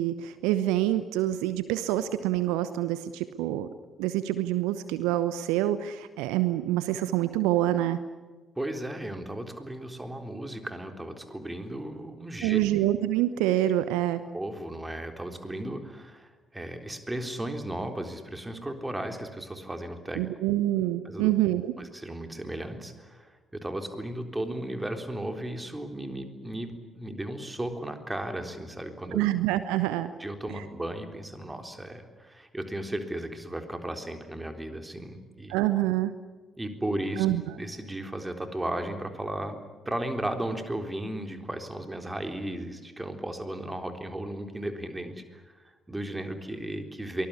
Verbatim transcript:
eventos e de pessoas que também gostam desse tipo desse tipo de música igual o seu, é é uma sensação muito boa, né. Pois é, eu não estava descobrindo só uma música, né, eu estava descobrindo um O jeito gênero inteiro, é. novo, não é, eu estava descobrindo, eh, expressões novas, expressões corporais que as pessoas fazem no techno, Hum, mas eu não por uhum. mais que sejam muito semelhantes, eu estava descobrindo todo um universo novo e isso me me me me deu um soco na cara, assim, sabe, quando eu dia eu tomando banho e pensando: "Nossa, eh, eu tenho certeza que isso vai ficar pra sempre na minha vida", assim, e Aham. e por isso Aham. decidi fazer a tatuagem pra falar pra lembrar da onde que eu vim, de quais são as minhas raízes, de que eu não posso abandonar o rock and roll nunca, independente do gênero que que vem.